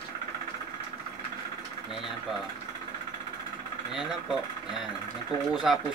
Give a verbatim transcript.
Ganyan po. Ganyan lang po. Yan. Nagkukusa po